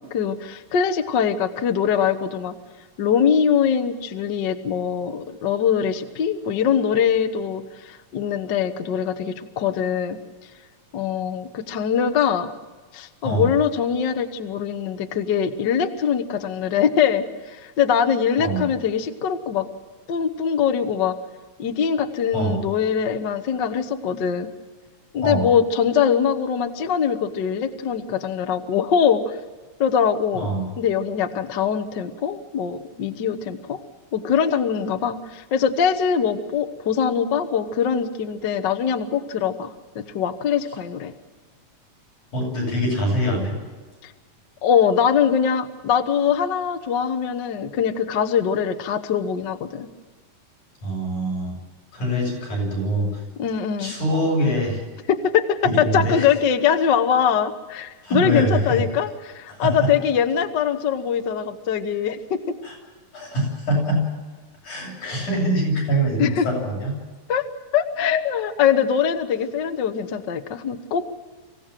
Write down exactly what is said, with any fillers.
그 클래식 화해가 그 노래 말고도 막 로미오 앤 줄리엣 뭐 러브 레시피 뭐 이런 노래도 있는데 그 노래가 되게 좋거든. 어, 그 장르가 아, 뭘로 어, 정의해야 될지 모르겠는데 그게 일렉트로니카 장르래. 근데 나는 일렉하면 어, 되게 시끄럽고 막 뿜뿜거리고 막 이디엠 같은 어, 노래만 생각을 했었거든. 근데 뭐 어, 전자음악으로만 찍어내면 그것도 일렉트로니카 장르라고 그러더라고. 어, 근데 여기는 약간 다운 템포, 뭐 미디어 템포, 뭐 그런 장르인가 봐. 그래서 재즈, 뭐 보, 보사노바, 뭐 그런 느낌인데 나중에 한번 꼭 들어봐. 근데 좋아, 클래식화의 노래. 어, 근데 되게 자세하네. 어, 나는 그냥 나도 하나 좋아하면은 그냥 그 가수의 노래를 다 들어보긴 하거든. 어, 클래식카에도 응, 응. 추억의 자꾸 이름이네. 그렇게 얘기하지 마봐. 노래 왜, 왜? 괜찮다니까? 아, 나 되게 옛날 사람처럼 보이잖아, 갑자기. 클래식카가 옛날 사람 아니야? 아, 근데 노래는 되게 세련되고 괜찮다니까? 한번 꼭